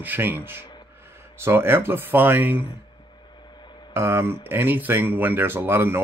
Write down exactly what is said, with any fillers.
change. So amplifying um, anything when there's a lot of noise